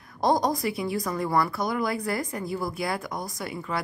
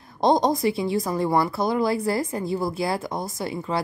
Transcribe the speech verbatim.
Also, you can use only one color like this, and you will get also incredible